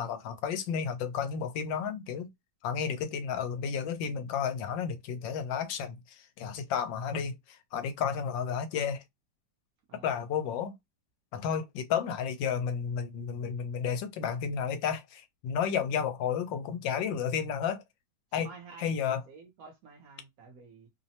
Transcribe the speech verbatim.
họ, họ có Disney họ từng coi những bộ phim đó, kiểu họ nghe được cái tin là ừ bây giờ cái phim mình coi ở nhỏ nó được chuyển thể thành live action, thì họ sẽ tò mò họ đi, họ đi coi xong rồi họ về họ chê, rất là vô bổ. Mà thôi vậy tóm lại là giờ mình mình mình mình mình, mình đề xuất cho bạn phim nào đây ta, nói vòng ra một hồi cuối cùng cũng chả biết lựa phim nào hết. Ê, Smile hai, hay giờ. mình sẽ coi Smile hai tại vì